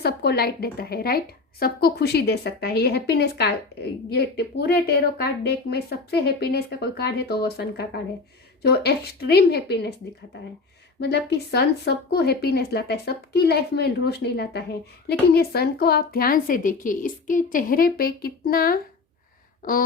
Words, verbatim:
सबको लाइट देता है, राइट, सबको खुशी दे सकता है। ये हैप्पीनेस का, ये पूरे टेरो कार्ड डेक में सबसे हैप्पीनेस का कोई कार्ड है तो वो सन का कार्ड है, जो एक्सट्रीम हैप्पीनेस दिखाता है। मतलब कि सन सबको हैप्पीनेस लाता है, सबकी लाइफ में रोशनी लाता है। लेकिन ये सन को आप ध्यान से देखिए, इसके चेहरे पे कितना